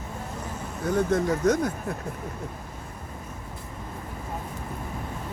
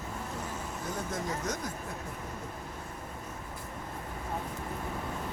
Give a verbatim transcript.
Öyle derler değil mi?